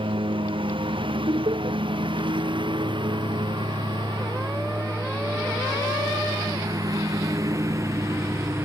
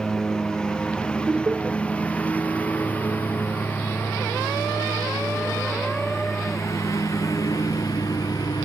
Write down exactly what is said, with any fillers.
(no speech)